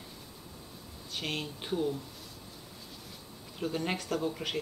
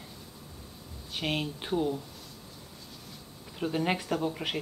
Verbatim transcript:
chain two through the next double crochet